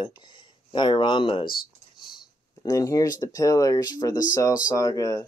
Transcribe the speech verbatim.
dioramas. And then here's the pillars for the Cell Saga